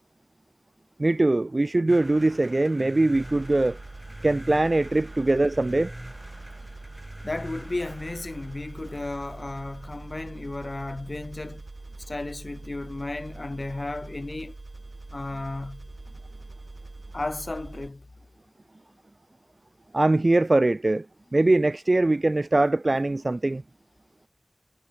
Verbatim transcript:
Me too. We should uh, do this again. Maybe we could uh, can plan a trip together someday. That would be amazing. We could uh, uh, combine your uh, adventure stylish with your mind and have any uh, awesome trip. I'm here for it. Maybe next year we can start planning something.